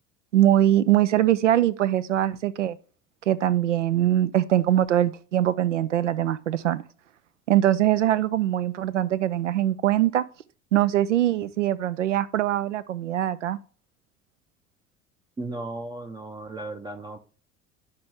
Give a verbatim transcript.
muy, muy servicial y pues eso hace que, que también estén como todo el tiempo pendiente de las demás personas. Entonces eso es algo como muy importante que tengas en cuenta. No sé si, si de pronto ya has probado la comida de acá. No, no, la verdad no.